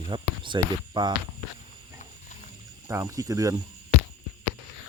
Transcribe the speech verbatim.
ครับใส่เบ็ดปลาตามขี้กระเดือน